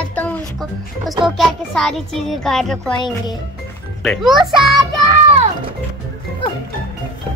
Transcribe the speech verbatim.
तो हम उसको उसको क्या कि सारी चीजें घर रखवाएंगे।